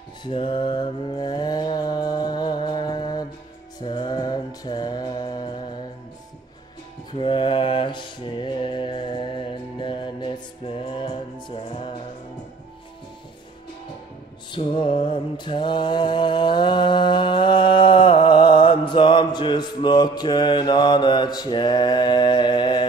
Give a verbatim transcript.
Some land sometimes crashing and it spins round. Sometimes I'm just looking on a chair.